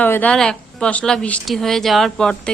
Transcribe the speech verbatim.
weather এক পশলা বৃষ্টি হয়ে যাওয়ার পর থেকে